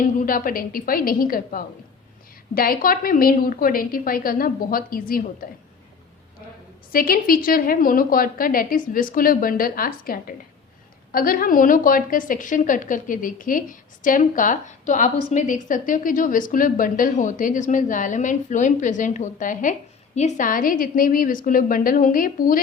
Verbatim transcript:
Main root आप identify नहीं कर पाओगे। डाइकॉट में मेन रूट को आइडेंटिफाई करना बहुत ईजी होता है। सेकेंड फीचर है मोनोकॉट का, date is विस्कुलर bundle are scattered. अगर हम मोनोकॉट का सेक्शन कट करके देखें स्टेम का, तो आप उसमें देख सकते हो कि जो विस्कुलर बंडल होते हैं जिसमें जाइलम एंड फ्लोएम प्रेजेंट होता है, ये सारे जितने भी विस्कुलर बंडल होंगे ये पूरे